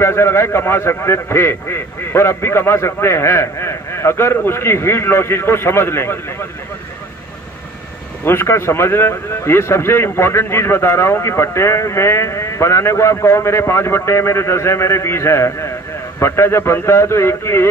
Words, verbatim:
पैसे लगाए कमा सकते थे और अब भी कमा सकते हैं अगर उसकी हीट लॉसेस को समझ लेंगे। उसका समझना ये सबसे इम्पोर्टेंट चीज बता रहा हूँ कि भट्टे में बनाने को आप कहो मेरे पांच भट्टे हैं, मेरे दस हैं, मेरे बीस हैं, भट्टा जब बनता है तो एक की